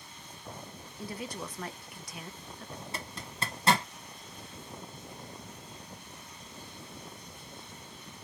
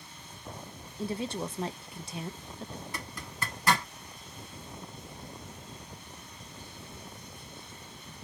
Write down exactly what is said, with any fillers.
individuals might be contaminated.